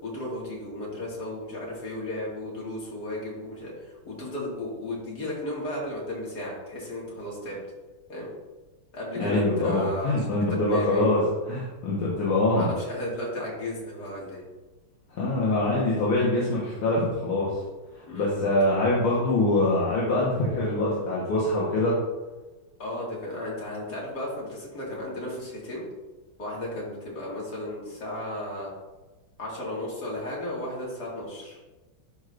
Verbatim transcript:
وتروحوا وتيجوا مدرسة ومش عارف ايه ولعب ودروس وواجب ومش وتفضل وتجي لك نوم بقى قبل ما تنام بساعة، تحس ان انت خلاص تعبت، فاهم؟ قبل كده انت ايوه اه انت انت بتبقى دماغي. خلاص، انت بتبقى اه معرفش احنا دلوقتي عجزنا بقى ولا ايه. ها عادي طبيعة جسمك اختلفت خلاص. بس امم آه، عارف برضو آه، عارف بقى انت فاكر الوقت بتاع الفسحة وكده. اه ده كان انت انت عارف بقى في مدرستنا كان عندنا فسحتين. واحدة كانت بتبقى مثلا الساعة عشرة ونص ولا حاجة، وواحدة الساعة اتناشر.